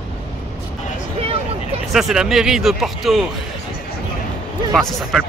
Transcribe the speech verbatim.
Et ça c'est la mairie de Porto. Enfin ça s'appelle